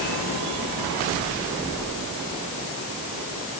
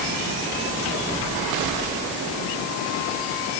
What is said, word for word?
(no speech)